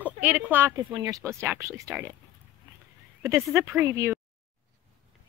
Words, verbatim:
eight o'clock is when you're supposed to actually start it. But this is a preview.